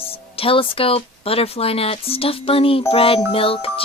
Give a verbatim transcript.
telescope, butterfly net, stuffed bunny, bread, milk,